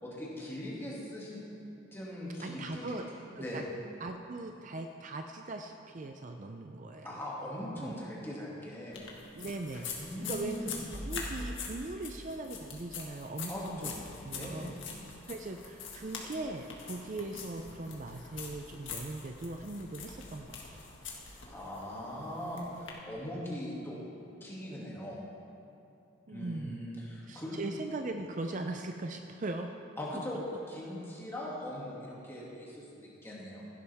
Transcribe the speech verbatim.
어떻게 길게 쓰실 쯤 아니 되면 다져요. 그러니까 네. 아주 달 다지다시피 해서 넣는 거예요. 아 엄청 잘게 잘게. 네네. 그러니까 왜냐면 국물이 국물을 시원하게 만들잖아요. 아 엄청. 그쵸. 네. 그래서 그게 고기에서 그런 맛을 좀 내는데도 한몫을 했었던 것 같아요. 아 어묵이 또 킥이긴 해요. 음. 그 제 생각에는 그러지 않았을까 싶어요. 아 그죠. 김치랑 어묵 이렇게 있을 수도 있겠네요.